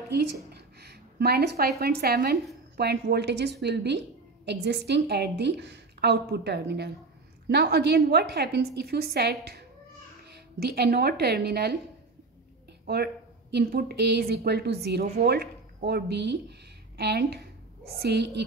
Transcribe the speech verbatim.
each minus five point seven point voltages will be existing at the output terminal. Now again, what happens if you set the anode terminal or input A is equal to zero volt or B and C